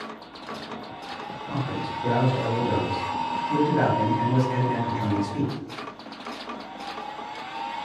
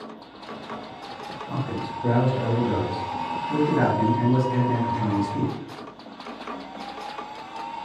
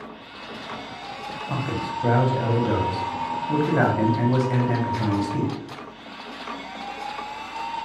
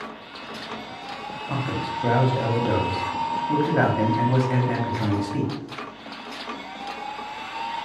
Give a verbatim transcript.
Hawkins roused Ellie Rose, looked about him, and was at an accompanying speak.